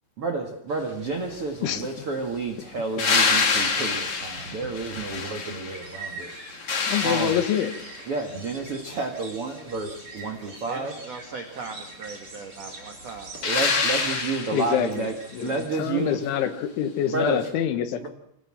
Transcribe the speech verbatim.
Brother, brother, Genesis literally tells you to take your time. There is no working way around it. Um, let's hear it. Yeah, Genesis chapter one, verse one through five. Don't say time is greater than not one time. Let's let's just use the exactly. Line. Let's just time use is not a it's not a thing. It's a